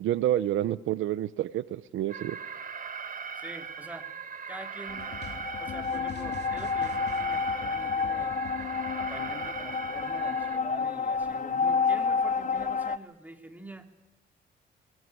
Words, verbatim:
Yo andaba llorando por deber mis tarjetas, ni eso, güey. Sí, o sea, cada quien, o sea, por ejemplo, es lo que le dice a niña que tiene aparentemente trastorno de ansiedad y así, muy, tiene muy fuerte, tiene dos años, le dije, niña,